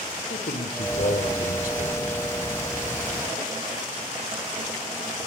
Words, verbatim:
Tutto molto